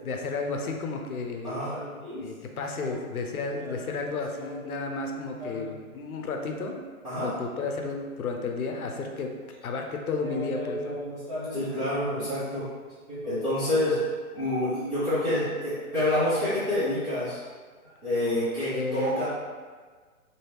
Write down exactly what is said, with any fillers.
de hacer algo así como que, eh, que pase, de ser, de ser algo así nada más como que un ratito, lo que pueda hacer durante el día, hacer que abarque todo mi día, pues. Sí, claro, exacto. Entonces, yo creo que, pero la música que te dedicas, eh, que toca,